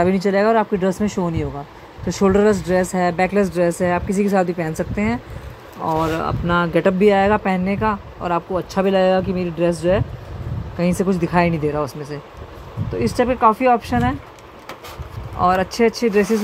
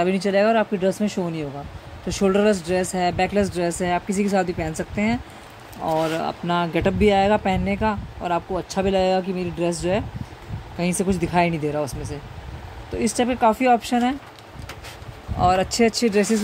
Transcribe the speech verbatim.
अभी नहीं चलेगा और आपकी ड्रेस में शो नहीं होगा। तो शोल्डरलेस ड्रेस है, बैकलेस ड्रेस है, आप किसी के साथ भी पहन सकते हैं और अपना गेटअप भी आएगा पहनने का और आपको अच्छा भी लगेगा कि मेरी ड्रेस जो है कहीं से कुछ दिखाई नहीं दे रहा उसमें से। तो इस टाइप के काफ़ी ऑप्शन है और अच्छे अच्छे ड्रेसेस